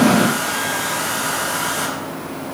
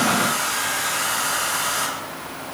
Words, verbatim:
(no speech)